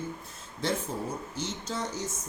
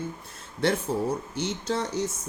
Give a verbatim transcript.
Therefore, eta is